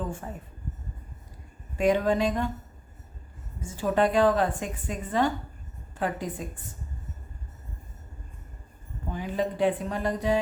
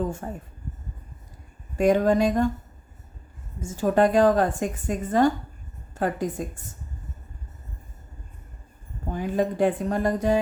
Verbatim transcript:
To five, pair बनेगा। इससे छोटा क्या होगा, सिक्स सिक्स ज़ा थर्टी सिक्स, पॉइंट लग डेसिमल लग जाएगा।